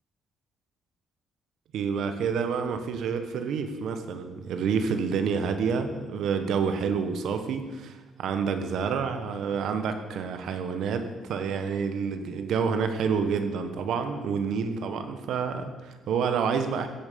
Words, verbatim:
يبقى كده بقى مفيش غير في الريف مثلا. الريف الدنيا هادية، جو حلو وصافي، عندك زرع، عندك حيوانات، يعني الجو هناك حلو جدا طبعا، والنيل طبعا. فهو لو عايز بقى